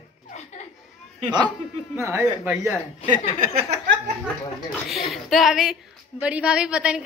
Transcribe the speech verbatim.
हाँ भैया है। तो अभी बड़ी भाभी पता नहीं